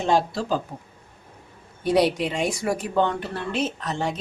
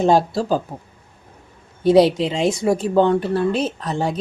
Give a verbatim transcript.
లాగ్తో పప్పు ఇదైతే రైస్లోకి బాగుంటుందండి. అలాగే